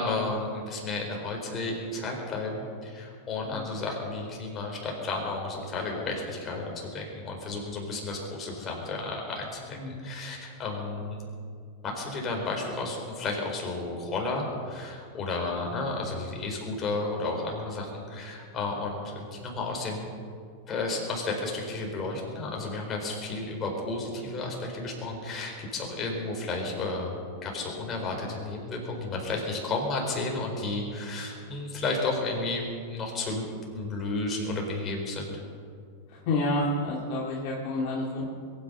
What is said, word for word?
äh, und nicht mehr in der heutigen Zeit bleiben und an so Sachen wie Klima, Stadtplanung, soziale Gerechtigkeit und so denken und versuchen, so ein bisschen das große Gesamte, äh, einzudenken. Ähm, Magst du dir da ein Beispiel raussuchen? Vielleicht auch so Roller oder, ne, also diese E-Scooter oder auch andere Sachen, äh, und die noch mal aus dem Pers aus der Perspektive beleuchten, ne? Also, wir haben jetzt viel über positive Aspekte gesprochen. Gibt es auch irgendwo vielleicht, äh gab es so unerwartete Nebenwirkungen, die man vielleicht nicht kommen hat sehen und die, hm, vielleicht doch irgendwie noch zu lösen oder beheben sind? Ja, also da will ich herkommen, Landeswind.